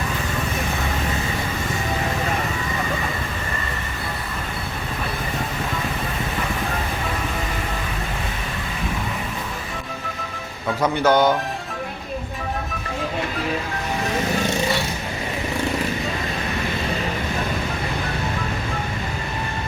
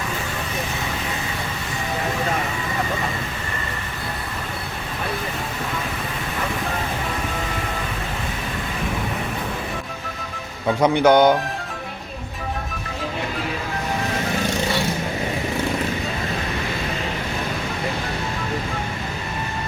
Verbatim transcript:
감사합니다.